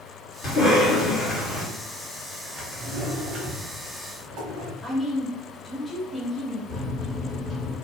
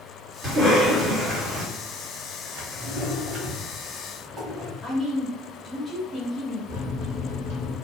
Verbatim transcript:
I mean, don't you think he